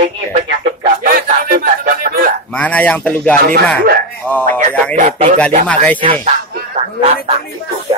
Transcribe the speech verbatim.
Ini penyakit gatal satu tajam menular. Mana yang tiga puluh lima? Oh, yang ini tiga puluh lima guys ini.